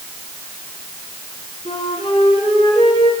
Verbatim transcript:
Thank you.